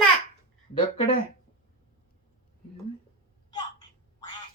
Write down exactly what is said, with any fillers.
Duck. Duck kada?